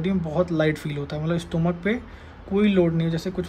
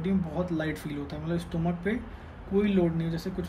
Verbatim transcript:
में बहुत light feel होता है, मतलब स्टोमक पे कोई लोड नहीं है, जैसे कुछ